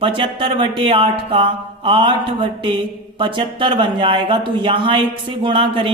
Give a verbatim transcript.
पचहत्तर बटे आठ का आठ बटे पचहत्तर बन जाएगा। तो यहाँ एक से गुणा करेंगे